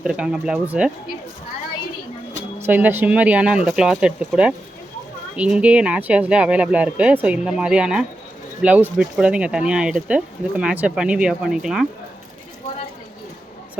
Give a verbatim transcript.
கொடுத்துருக்காங்க blouse. So இந்த ஷிம்மரியான அந்த கிளாத் எடுத்து கூட இங்கேயே நாச்சியாஸ்லேயே அவைலபிளாக இருக்குது. ஸோ இந்த மாதிரியான ப்ளவுஸ் பிட் கூட நீங்கள் தனியாக எடுத்து இதுக்கு மேட்சப் பண்ணி வியர் பண்ணிக்கலாம். ஸோ